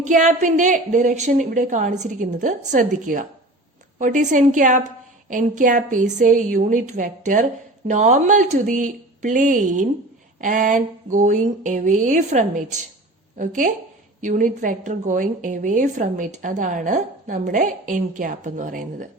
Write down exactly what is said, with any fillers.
ക്യാപ്പിന്റെ direction ഇവിടെ കാണിച്ചിരിക്കുന്നത് ശ്രദ്ധിക്കുക. What is N cap? N cap is A unit vector normal to the plain and going away from it. Okay, unit vector going away from it, അതാണ് നമ്മുടെ N cap എന്ന് പറയുന്നത്.